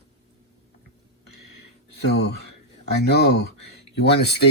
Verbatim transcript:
So I know you want to stay